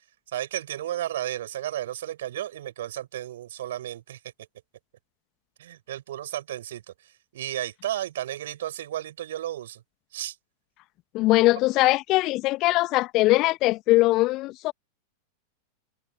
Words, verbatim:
Sabes que él tiene un agarradero, ese agarradero se le cayó y me quedó el sartén solamente, el puro sartencito. Y ahí está, y está negrito así igualito yo lo uso. Bueno, tú sabes que dicen que los sartenes de teflón son